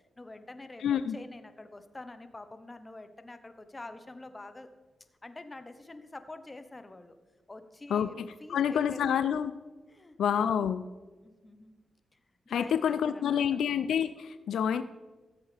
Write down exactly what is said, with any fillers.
నువ్వు వెంటనే హ్మ్. రేపొచ్చేయి నేనక్కడికొస్తానని పాపం నన్ను వెంటనే అక్కడికొచ్చి ఆ విషయంలో బాగా అంటే నా డెసిషన్‌కి సపోర్ట్ చేశారు వాళ్ళు. వచ్చి ఓకే. ఫీస్ కొన్ని పే కొన్ని చేసి సార్లు వావ్! హుహుహు. అయితే బానే కొన్ని కొన్ని సార్లు చేశారనమాట. ఏంటి అంటే జాయిన్